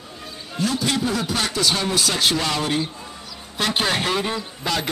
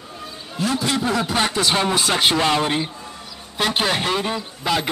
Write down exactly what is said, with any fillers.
You people who practice homosexuality think you're hated by God.